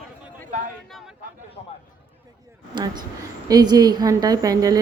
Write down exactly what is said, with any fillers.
আচ্ছা, এই যে এইখানটায় প্যান্ডেলের